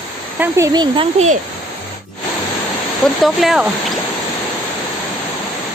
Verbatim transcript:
ทั้งพี่มิ่งทั้งพี่ฝนตกแล้ว